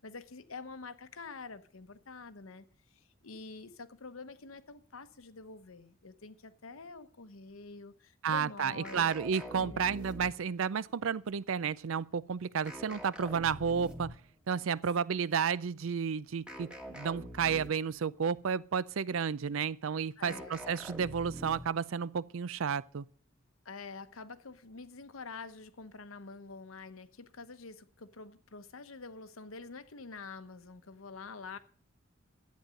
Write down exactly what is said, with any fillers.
Mas aqui é uma marca cara, porque é importado, né. E só que o problema é que não é tão fácil de devolver. Eu tenho que ir até o correio, Ah, tá. E demora. claro, e comprar ainda mais ainda mais comprando por internet, né, é um pouco complicado, que você não tá provando a roupa, então, assim, a probabilidade de de que não caia bem no seu corpo, eh, pode ser grande, né, então e faz o É. processo de devolução acaba sendo um pouquinho chato. É, acaba que eu me desencorajo de comprar na Mango online aqui por causa disso, porque o pro processo de devolução deles não é que nem na Amazon, que eu vou lá, lar